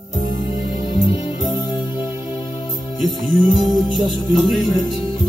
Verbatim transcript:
If you just believe it,